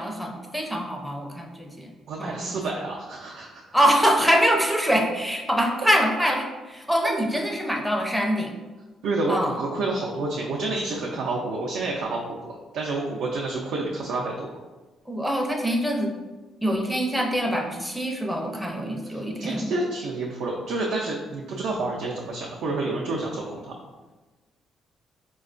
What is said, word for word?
很非常好吧？我看最近我买四百啊。哦，还没有出水，好吧，快了快了。哦，那你真的是买到了山顶。对的，我谷歌亏了好多钱，我真的一直很看好谷歌，我现在也看好谷歌，但是我谷歌真的是亏的比特斯拉还多。哦，它前一阵子有一天一下跌了百分之七，是吧？我看有一有一天。这这挺离谱的，就是但是你不知道华尔街是怎么想的，或者说有人就是想做空它。